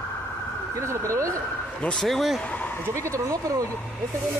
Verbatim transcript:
¿Quién es el operador ese? No sé, güey. Pues yo vi que tronó, pero yo, este güey...